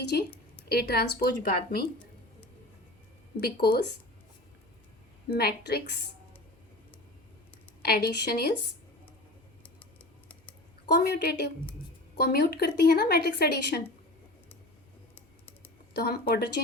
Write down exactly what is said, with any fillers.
लीजिए A transpose बाद में, because matrix addition is commutative. Commute करती है ना मैट्रिक्स एडिशन, तो हम ऑर्डर चेंज